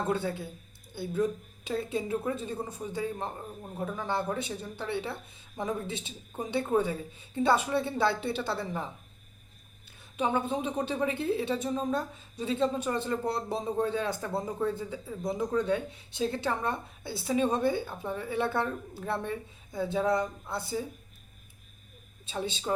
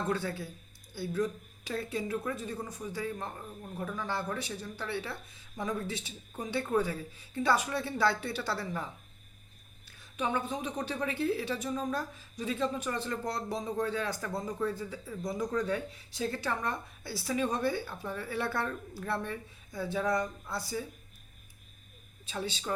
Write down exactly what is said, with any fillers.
ঘটে থাকে, এই বিরোধটাকে কেন্দ্র করে যদি কোনো ফৌজদারি ঘটনা না ঘটে সেই জন্য তারা এটা মানবিক দৃষ্টিকোণ থেকে করে থাকে, কিন্তু আসলে কিন্তু দায়িত্ব এটা তাদের না। তো আমরা প্রথমত করতে পারি কি, এটার জন্য আমরা যদি কি আপনার চলাচলের পথ বন্ধ করে দেয়, রাস্তা বন্ধ করে বন্ধ করে দেয়, সেক্ষেত্রে আমরা স্থানীয়ভাবে আপনার এলাকার গ্রামের যারা আছে সালিশ